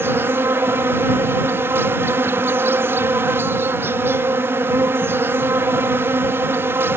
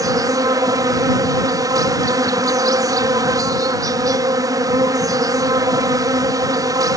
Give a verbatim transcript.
(no speech)